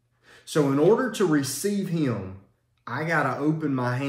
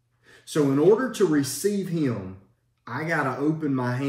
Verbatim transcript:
So in order to receive him, I got to open my